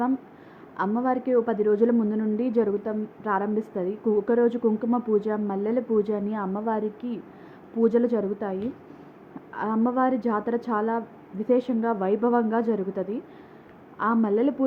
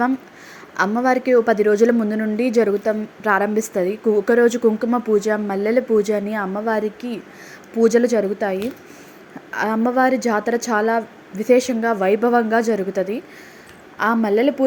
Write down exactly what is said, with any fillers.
అమ్మవారికి పది రోజుల ముందు నుండి జరుగుతాం ప్రారంభిస్తుంది. ఒకరోజు కుంకుమ పూజ, మల్లెల పూజ అని అమ్మవారికి పూజలు జరుగుతాయి. అమ్మవారి జాతర చాలా విశేషంగా వైభవంగా జరుగుతుంది. ఆ మల్లెల పూజ